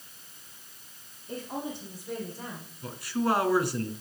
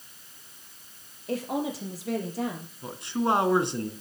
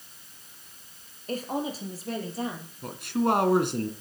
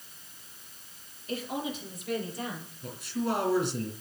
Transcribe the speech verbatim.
If Oniton is really down... What, two hours and